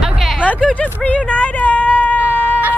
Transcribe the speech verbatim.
Okay. Look who just reunited!